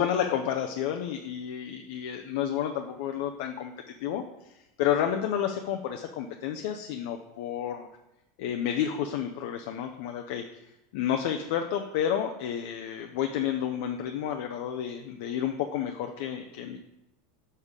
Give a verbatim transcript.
buena la comparación y, y, y no es bueno tampoco verlo tan competitivo, pero realmente no lo hacía como por esa competencia, sino por eh, medir justo mi progreso, ¿no? Como de, ok, no soy experto, pero eh, voy teniendo un buen ritmo al grado de, de ir un poco mejor que, que mi